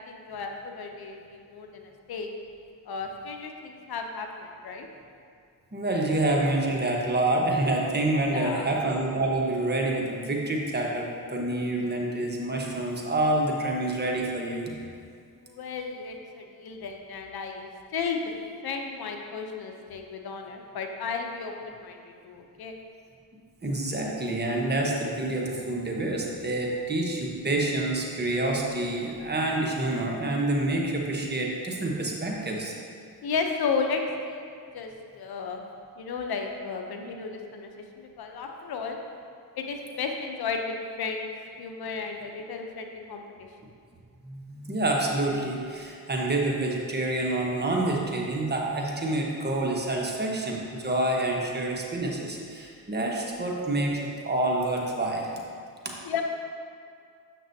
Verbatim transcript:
think you are absolutely more than a state. Uh, stranger things have happened, right? Well, you have mentioned that a lot, and I think when that Yeah. happens, I will be ready with a victory platter, paneer, lentils, mushrooms, all the trim is ready for you. Well, it's a deal then, and I still defend my personal stake with honor, but I'll be open minded too, okay? Exactly, and that's the beauty of the food debates. They teach you patience, curiosity, and humor, and they make you appreciate different perspectives. Yes, so let's just, uh, you know, like uh, continue this conversation because after all, it is best enjoyed with friends, humor, and a little friendly competition. Yeah, absolutely. And whether vegetarian or non-vegetarian, the ultimate goal is satisfaction, joy, and shared experiences. That's what makes it all worthwhile. Yep.